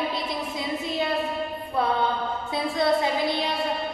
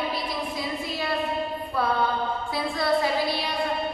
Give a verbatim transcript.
teaching since years, uh, since uh, seven years.